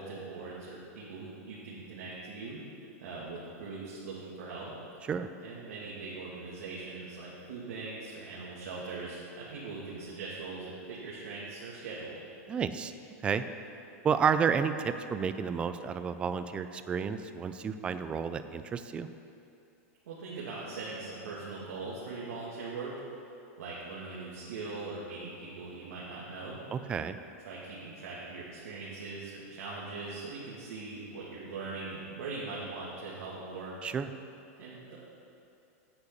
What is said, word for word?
bulletin boards or people who you can connect to uh, with groups looking for help. Sure. And many big organizations like food banks or animal shelters have people who can suggest roles that fit your strengths or schedule. Nice. Okay. Well, are there any tips for making the most out of a volunteer experience once you find a role that interests you? Well, think about setting some personal goals for your volunteer work, like learning a new skill or meeting people you might not know. Okay. Try keeping track of your experiences or challenges so you can see what you're learning and where you might want to help more. Sure. And